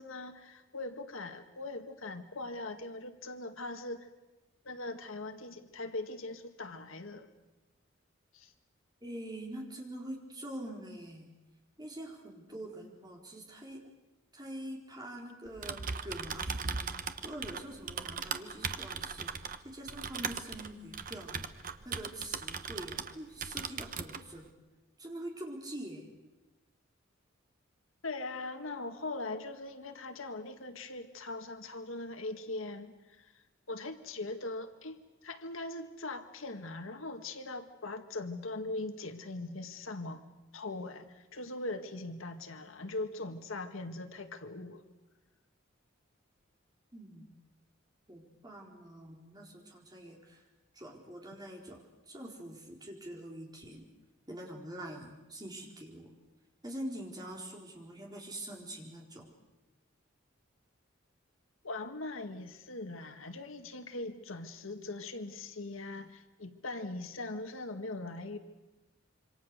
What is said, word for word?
啊，我也不敢，我也不敢挂掉的电话，就真的怕是那个台湾地检、台北地检署打来的。诶，那真的会中诶，因为现在很多人哦，其实太太怕那个有麻烦，如果有时候什么麻烦，尤其是官司，再加上他们的声音语调、那个词汇设计的很准，真的会中计耶。对啊，那我后来就是因为他叫我立刻去超商操作那个 A T M，我才觉得，诶，他应该是诈骗啊，然后我气到把整段录音剪成影片上网 po， 哎，就是为了提醒大家啦，就这种诈骗真的太可恶了。嗯，我爸妈那时候常常也转播的那一种政府复就最后一天的那种 line 信息给我，还是很紧张，说什么要不要去申请那种。我阿嬷也是啦，就一天可以转十则讯息啊，一半以上都是那种没有来由